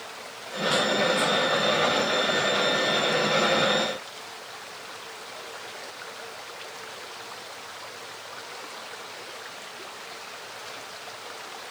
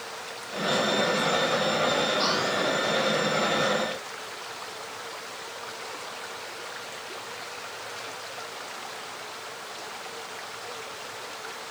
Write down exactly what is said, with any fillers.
(no speech)